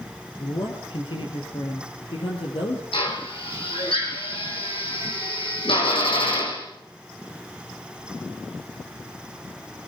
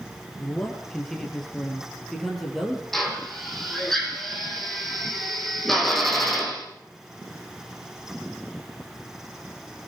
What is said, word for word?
What continued performance becomes a ghost?